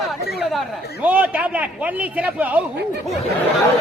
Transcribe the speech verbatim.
no tablet only syrup